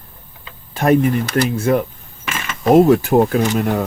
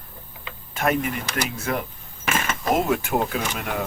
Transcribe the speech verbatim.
tightening things up, over torquing them, and uh